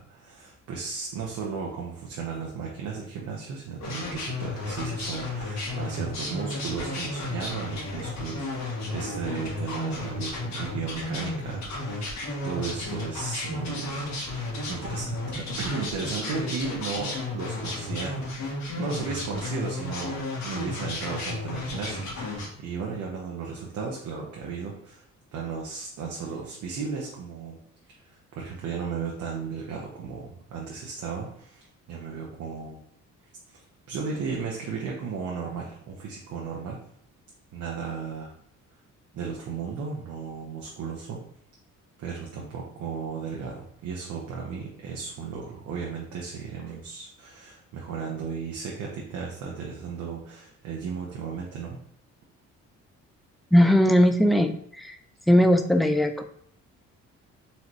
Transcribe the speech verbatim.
pues no solo cómo funcionan las máquinas del gimnasio, sino también qué tipo de ejercicios son para ciertos músculos, cómo se llaman los músculos, este, la biomecánica, todo esto es interesante. Interesante y no los conocía, no los hubiese conocido si no me hubiese entrado en el gimnasio. Y bueno, ya hablando de los resultados, claro que ha habido tan, tan solo visibles como, por ejemplo, ya no me veo tan delgado como antes estaba, ya me veo como, pues yo diría, me escribiría como normal, un físico normal, nada del otro mundo, no musculoso, pero tampoco delgado, y eso para mí es un logro. Obviamente seguiremos mejorando, y sé que a ti te está interesando el gym últimamente, ¿no? Ujú, a mí sí me, sí me gusta la idea.